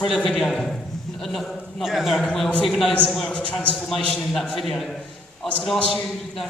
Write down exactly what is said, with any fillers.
Thriller video, not, not yeah. American Werewolf, even though there's a werewolf transformation in that video. I was going to ask you, you know,